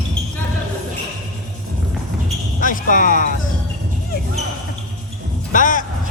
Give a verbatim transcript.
Nice pass. Back.